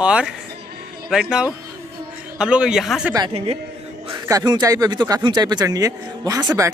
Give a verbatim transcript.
और right now हम लोग यहाँ से बैठेंगे, काफ़ी ऊंचाई पे, अभी तो काफ़ी ऊंचाई पे चढ़नी है, वहाँ से बैठ